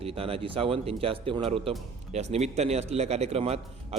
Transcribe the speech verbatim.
श्री तानाजी सावंत यांच्या हस्ते होणार होतं। याच निमित्ताने असलेल्या कार्यक्रमात